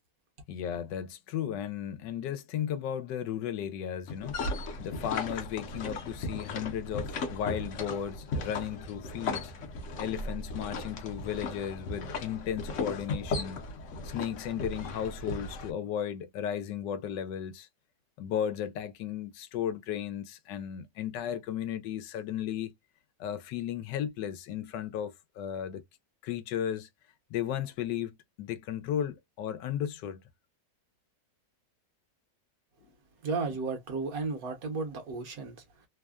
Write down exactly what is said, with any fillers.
Yeah, that's true. And and just think about the rural areas, you know, the farmers waking up to see hundreds of wild boars running through fields, elephants marching through villages with intense coordination, snakes entering households to avoid rising water levels, birds attacking stored grains, and entire communities suddenly uh, feeling helpless in front of uh, the creatures they once believed they controlled or understood. Yeah, you are true. And what about the oceans?